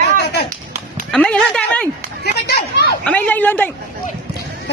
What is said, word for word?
Mày lên đây mày. Mày lên lên đây.